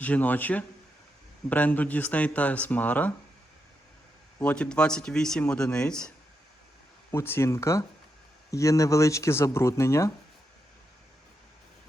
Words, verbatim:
Жіночі бренду Disney та Esmara. В лоті двадцять вісім одиниць. Оцінка. Є невеличкі забруднення.